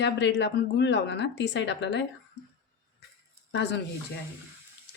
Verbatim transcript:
या ब्रेडला आपण गूळ लावला ना ती साईड आपल्याला भाजून घ्यायची आहे.